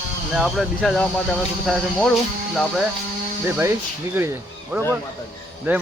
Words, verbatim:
અને આપણે દિશા જવા માટે અમે શું થાય છે મોડું, એટલે આપણે બે ભાઈ નીકળી જાય. બરોબર.